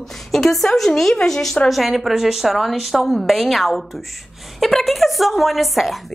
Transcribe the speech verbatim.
em que os seus níveis de estrogênio e progesterona estão bem altos. E para que que esses hormônios servem?